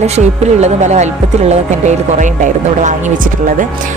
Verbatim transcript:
പല ഷേപ്പിലുള്ളതും പല വലുപ്പത്തിലുള്ളതൊക്കെ എൻ്റെ കയ്യിൽ കുറേ ഉണ്ടായിരുന്നു ഇവിടെ വാങ്ങി വെച്ചിട്ടുള്ളത്.